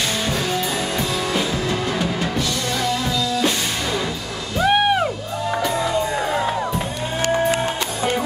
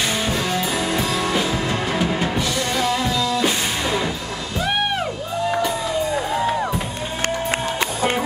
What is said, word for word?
(no speech)